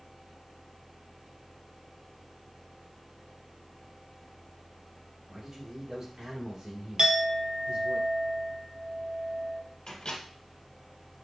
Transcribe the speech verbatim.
Why did you leave those animals in here? His voice.